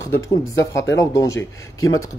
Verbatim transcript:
تقدر تكون بزاف خطيره ودونجي كما